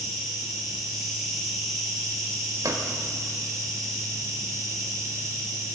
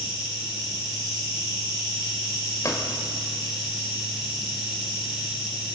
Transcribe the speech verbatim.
(no speech)